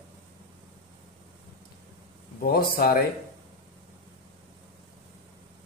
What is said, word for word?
बहुत सारे